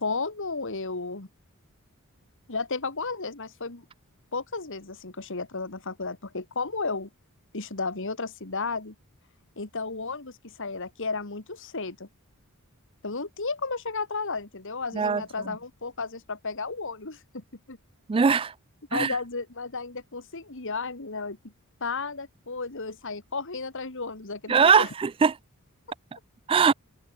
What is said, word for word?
Como eu já teve algumas vezes, mas foi poucas vezes assim que eu cheguei atrasada na faculdade, porque como eu estudava em outra cidade, então o ônibus que saía daqui era muito cedo. Eu não tinha como eu chegar atrasada, entendeu? Às vezes eu me Exato. atrasava um pouco, às vezes para pegar o ônibus, mas, às vezes, mas ainda conseguia. Ai, menina, cada coisa, eu saía correndo atrás do ônibus. Aquele